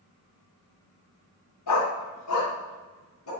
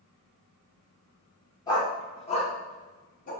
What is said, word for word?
(no speech)